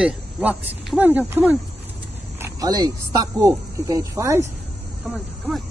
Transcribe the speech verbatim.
Hey, Rox, come on, girl, come on. Olha aí, estacou. O que, que a gente faz? Come on, come on.